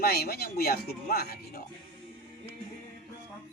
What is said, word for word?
Mai mah yang bu yakin mah di dong.